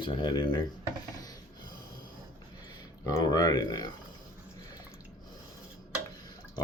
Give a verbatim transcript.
I had in there. Alrighty now.